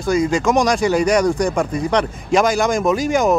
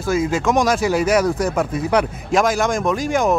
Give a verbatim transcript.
¿Y de cómo nace la idea de usted participar? ¿Ya bailaba en Bolivia o...?